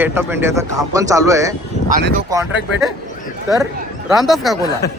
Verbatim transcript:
gate of इंडियाचं काम पण चालू आहे आणि तो कॉन्ट्रॅक्ट भेटे तर रामदास काकोला